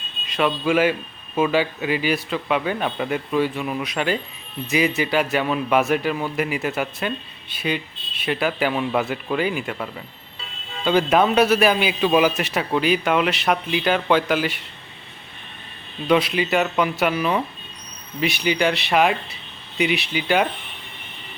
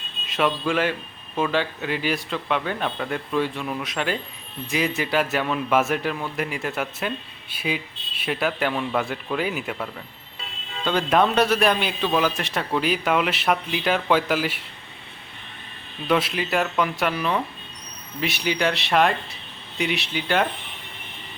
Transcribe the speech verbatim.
সবগুলাই product ready stock পাবেন আপনাদের প্রয়োজন অনুসারে। যে যেটা যেমন বাজেটের মধ্যে নিতে চাচ্ছেন সে সেটা তেমন বাজেট করেই নিতে পারবেন। তবে দামটা যদি আমি একটু বলার চেষ্টা করি তাহলে সাত লিটার পঁয়তাল্লিশ, দশ লিটার পঞ্চান্ন, বিশ লিটার ষাট, তিরিশ লিটার